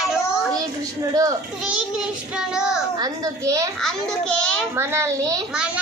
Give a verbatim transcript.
శ్రీకృష్ణుడు శ్రీకృష్ణుడు అందుకే అందుకే మనల్ని